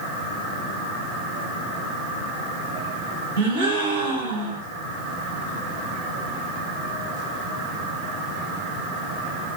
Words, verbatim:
(no speech)